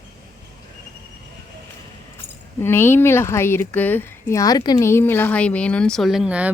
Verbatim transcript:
நெய் மிளகாய் இருக்குது. யாருக்கு நெய் மிளகாய் வேணும்னு சொல்லுங்கள்.